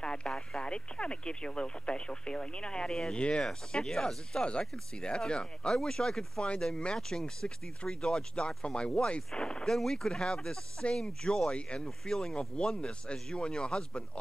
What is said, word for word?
side by side. It kind of gives you a little special feeling. You know how it is? Yes. It yes. does. It does. I can see that. Okay. Yeah. I wish I could find a matching sixty-three Dodge Dart for my wife. Then we could have this same joy and feeling of oneness as you and your husband